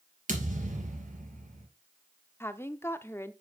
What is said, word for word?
Having got her